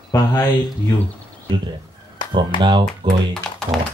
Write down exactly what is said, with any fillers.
Pahai you children from now going forward.